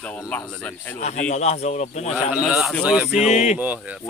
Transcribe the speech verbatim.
واللحظه الحلوه دي احلى لحظه وربنا يجعلها لحظه جميله والله.